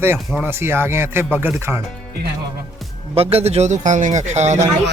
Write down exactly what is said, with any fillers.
ਤੇ ਹੁਣ ਅਸੀਂ ਆ ਗਏ ਇੱਥੇ ਬਗਦ ਖਾਣ। ਬਗਦ ਜੋ ਤੂੰ ਖਾ ਲੇਗਾ ਖਾ ਲਾਂਗੇ।